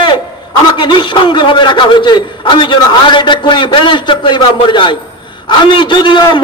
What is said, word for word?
আমাকে নিঃসঙ্গভাবে রাখা হয়েছে, আমি যেন হার্ট অ্যাটাক করি, ব্রেন স্ট্রোক করি বা মরে যাই। আমি যদিও